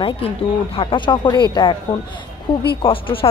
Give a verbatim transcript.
কিন্তু ঢাকা শহরে এটা এখন খুবই কষ্টসাধ্য